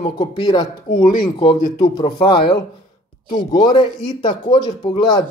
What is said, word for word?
kopirati u link ovdje tu profile, tu gore i također pogledati